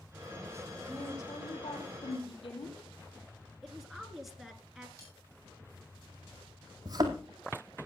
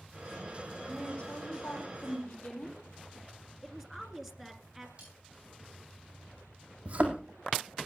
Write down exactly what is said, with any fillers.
It was obvious that at